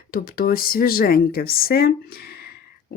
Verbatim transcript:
Тобто свіженьке все.